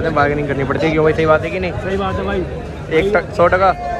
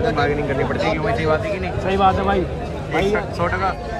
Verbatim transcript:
Bargaining करनी पड़ती है क्यों भाई? सही बात है कि नहीं? सही बात है भाई। एक सौ टका